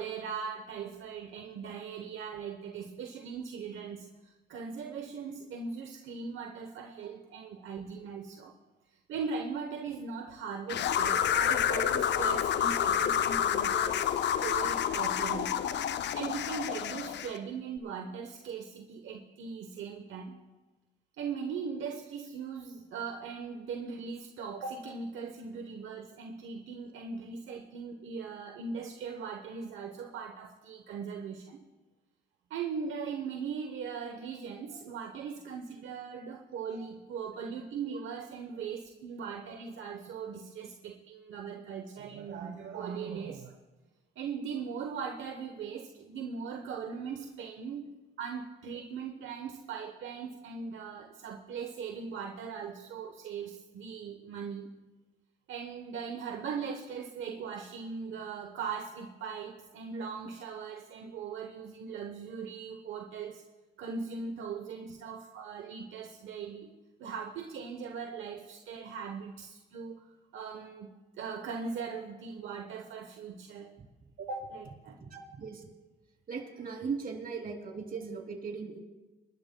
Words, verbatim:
cholera, typhoid, and diarrhea, like that, especially in children's. Conservation ensures clean water for health and hygiene also. When rainwater is not harvested, it causes floods in cities and villages, creating problems. And it can reduce flooding and water scarcity at the same time. And many industries use uh, and then release toxic chemicals into rivers, and treating and recycling uh, industrial water is also part of the conservation. And uh, in many uh, regions, water is considered holy. Po- Polluting rivers and wasting water is also disrespecting our culture in holy days. And the more water we waste, the more government spend on treatment plants, pipelines, and uh, supply saving water also saves the money. And uh, in urban lifestyles like washing uh, cars with pipes and long showers and overusing luxury hotels consume thousands of uh, liters daily. We have to change our lifestyle habits to um, uh, conserve the water for future, like that. Yes. Like now in Chennai, like uh, which is located in